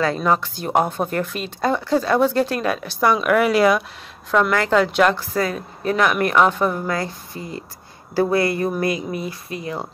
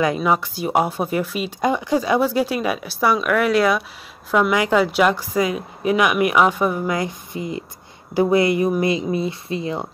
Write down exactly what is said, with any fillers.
like knocks you off of your feet, because I, I was getting that song earlier from Michael Jackson, you knock me off of my feet the way you make me feel.